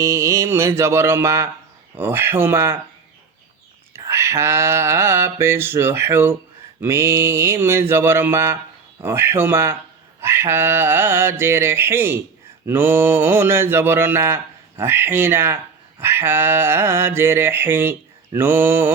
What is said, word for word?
মিম জবর মা হুমা হা পেশ হু মিম জবর মা হুমা হা জের হি নুন জবর না হিনা হা জের হি নুন